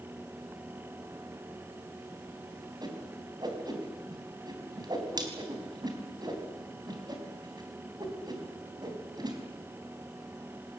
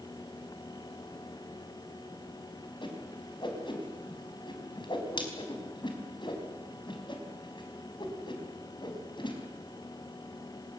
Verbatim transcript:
(no speech)